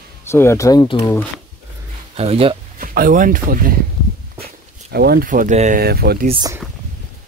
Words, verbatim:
So we are trying to I, I want for the I want for the for this